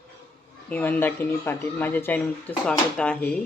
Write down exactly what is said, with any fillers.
मी मंदाकिनी पाटील, माझ्या चॅनलमध्ये स्वागत आहे.